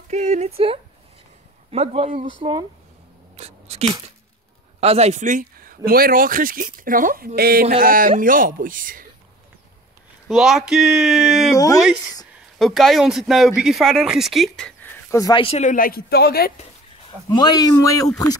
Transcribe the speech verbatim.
Ken je niet zo? Maar ik wou je verslaan. Skiet. Als hij vloeit. Ja. Mooi raak geskiet. Ja. En um, ja, boys. Lucky boys. boys. Oké, okay, ons het nou een beetje verder geskiet. Ik ga wijs jullie hoe lyk die target. Mooi, mooi opgeskiet.